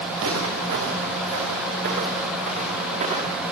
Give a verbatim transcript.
(no speech)